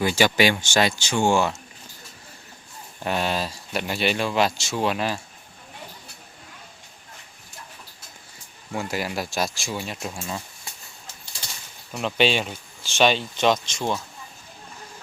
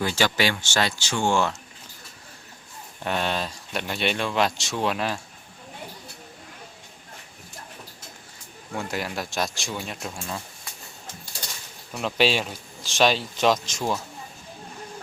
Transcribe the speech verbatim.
người cho pem sai chua à, đặt nó giấy lô vạt chua nè muốn tới ăn tàu chả chua nhất rồi nó lúc nó pe rồi sai cho chua